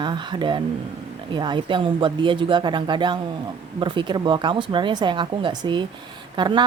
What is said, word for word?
dan ya itu yang membuat dia juga kadang-kadang berpikir bahwa kamu sebenarnya sayang aku nggak sih, karena